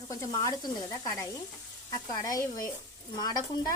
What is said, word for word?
కొంచెం మాడుతుంది కదా కడాయి, ఆ కడాయి మాడకుండా